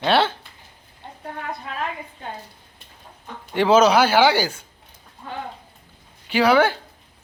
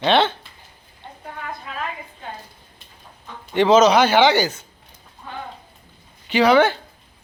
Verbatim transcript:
হ্যাঁ এই বড় হাঁস হারা গেছে কিভাবে?